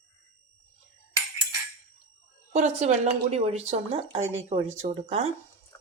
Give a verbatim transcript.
കുറച്ച് വെള്ളം കൂടി ഒഴിച്ചൊന്ന് അതിലേക്ക് ഒഴിച്ചു കൊടുക്കാം.